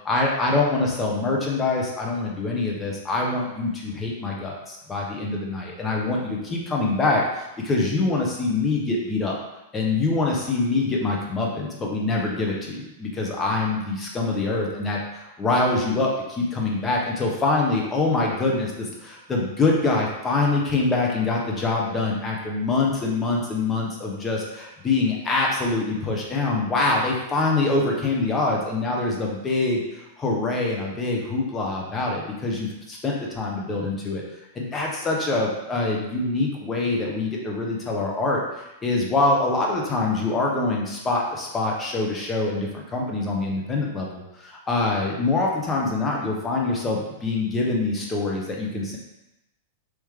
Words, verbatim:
I I don't wanna sell merchandise, I don't wanna do any of this, I want you to hate my guts by the end of the night, and I want you to keep coming back because you wanna see me get beat up, and you wanna see me get my comeuppance, but we never give it to you because I'm the scum of the earth, and that riles you up to keep coming back until finally, oh my goodness, this the good guy finally came back and got the job done after months and months and months of just being absolutely pushed down. Wow, they finally overcame the odds, and now there's the big hooray and a big hoopla about it because you've spent the time to build into it. And that's such a, a unique way that we get to really tell our art is while a lot of the times you are going spot to spot, show to show in different companies on the independent level, uh, more oftentimes than not, you'll find yourself being given these stories that you can